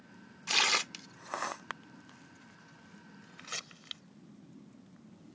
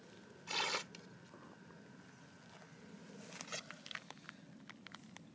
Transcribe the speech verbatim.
(no speech)